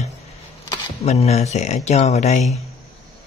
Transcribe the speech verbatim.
Mình sẽ cho vào đây